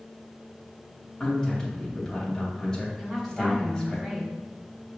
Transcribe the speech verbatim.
Undoubtedly, replied the dog hunter. You'll have to start um, them, I'm afraid.